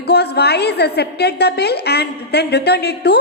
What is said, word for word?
Because Y is accepted the bill and then returned it to